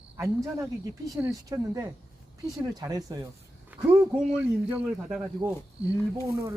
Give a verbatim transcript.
안전하게 이게 피신을 시켰는데 피신을 잘했어요. 그 공을 인정을 받아가지고 일본어를